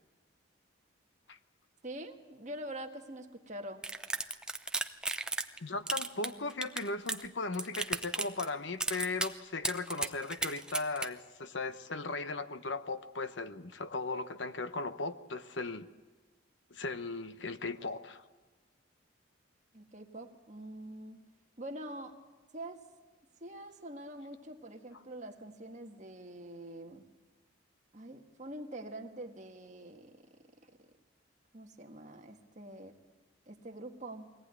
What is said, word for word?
¿Sí? Yo la verdad casi no he escuchado. Yo tampoco, fíjate, no es un tipo de música que sea como para mí, pero sí hay que reconocer de que ahorita es, o sea, es el rey de la cultura pop, pues el, o sea, todo lo que tenga que ver con lo pop es el, es el, el K-pop. El K-pop. mm, Bueno, sí, has, sí ha sonado mucho, por ejemplo, las canciones de... Ay, fue un integrante de... ¿Cómo se llama? Este, este grupo.